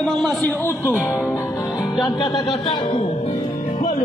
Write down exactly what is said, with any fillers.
Memang masih utuh dan kata-kataku